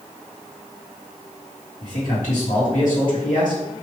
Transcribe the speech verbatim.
You think I'm too small to be a soldier, he asked.